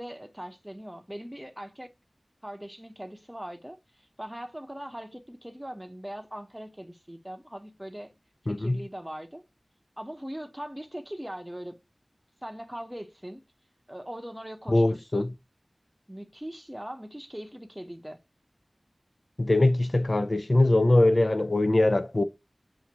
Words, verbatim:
de tersleniyor. Benim bir erkek kardeşimin kedisi vardı. Ben hayatımda bu kadar hareketli bir kedi görmedim. Beyaz Ankara kedisiydi. Hafif böyle Hı hı. tekirliği de vardı. Ama huyu tam bir tekir yani böyle seninle kavga etsin. e, Oradan oraya koştursun. Boğuşsun. Müthiş ya. Müthiş keyifli bir kediydi. Demek ki işte kardeşiniz onu öyle hani oynayarak bu